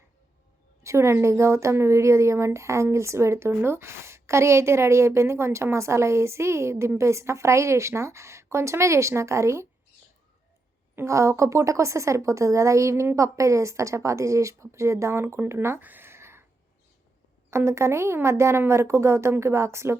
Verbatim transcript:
చూడండి గౌతమ్ని video తీయమంటే angles పెడుతుండు. Curry అయితే ready అయిపోయింది. కొంచెం మసాలా వేసి దింపేసిన, ఫ్రై చేసిన, కొంచెమే చేసిన కర్రీ. ఇంకా ఒక పూటకు వస్తే సరిపోతుంది కదా. ఈవినింగ్ పప్పే చేస్తా, చపాతీ చేసి పప్పు చేద్దాం అనుకుంటున్నా. అందుకని మధ్యాహ్నం వరకు గౌతమ్కి బాక్స్లో